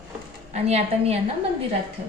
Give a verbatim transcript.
आणि आता मी यांना मंदिरात ठेवते.